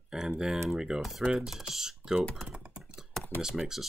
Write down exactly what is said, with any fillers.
And then we go thread scope, and this makes a